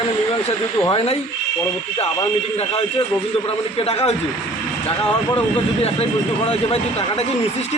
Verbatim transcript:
মীমাংসা যেহেতু হয় নাই, পরবর্তীতে আবার মিটিং ডাকা হয়েছে, গোবিন্দ প্রামাণিককে ডাকা হয়েছে। ডাকা হওয়ার পরে ওকে যদি একটাই প্রশ্ন করা হয়েছে, ভাই তুই টাকাটা কি নিছিস?